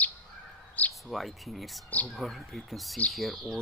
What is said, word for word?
So I think it's over. You can see here all